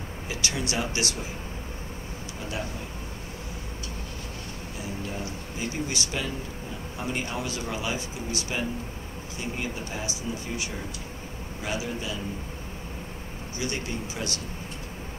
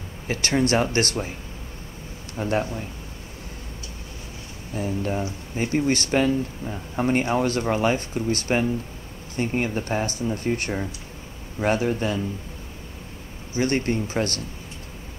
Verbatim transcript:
it turns out this way or that way. And uh, maybe we spend, uh, how many hours of our life could we spend thinking of the past and the future rather than really being present?